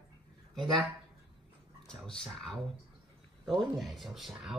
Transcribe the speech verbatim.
Nghe chưa? Xạo xạo, tối ngày xạo xạo.